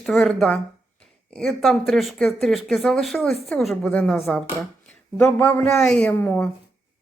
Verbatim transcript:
тверда. І там трішки, трішки залишилось, це вже буде на завтра. Добавляємо